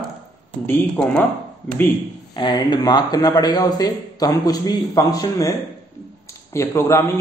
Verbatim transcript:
D coma B and mark करना पड़ेगा उसे। तो हम कुछ भी फंक्शन में या प्रोग्रामिंग